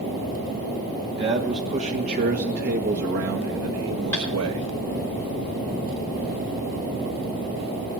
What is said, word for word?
Dad was pushing chairs and tables around in an aimless way.